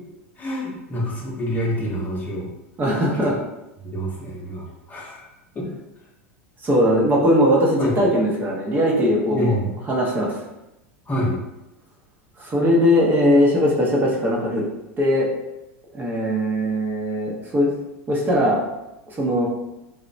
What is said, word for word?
なんかすごくリアリティな話を聞いてますね、今。そうだね。まあこれも私実体験ですからね、リアリティをこう話してます。はい。それで、えー、しばしかしばしかなんか振って、えー、そ, そしたら、その、